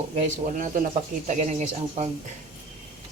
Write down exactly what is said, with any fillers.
Guys, wala na to napakita ganyan guys ang pag